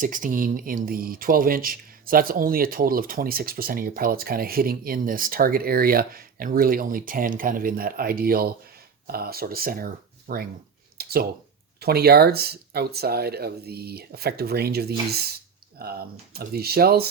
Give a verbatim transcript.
sixteen in the twelve inch. So that's only a total of twenty-six percent of your pellets kind of hitting in this target area, and really only ten kind of in that ideal uh, sort of center ring. So twenty yards outside of the effective range of these um, of these shells.